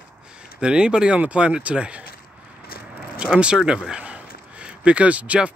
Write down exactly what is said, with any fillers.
than anybody on the planet today. I'm certain of it. Because Jeff